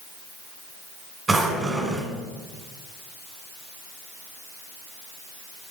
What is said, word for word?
(no speech)